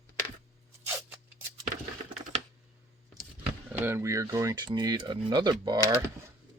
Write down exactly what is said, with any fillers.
And then we are going to need another bar